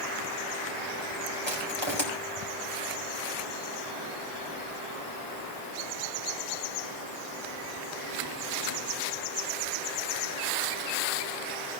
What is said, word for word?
(no speech)